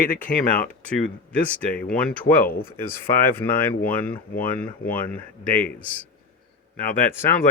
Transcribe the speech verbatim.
It came out to this day, one twelve, is five nine one one one days. Now that sounds like